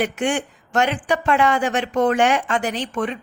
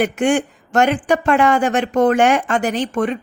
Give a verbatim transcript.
வருத்தப்படாதவர் போல அதனை பொருட்படுத்த